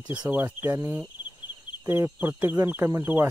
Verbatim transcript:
ची सवय असते आणि ते प्रत्येकजण कमेंट वाच